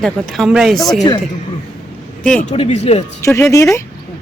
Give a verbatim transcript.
দেখো আমরা এসেছি খেতে। চটিটা দিয়ে দে।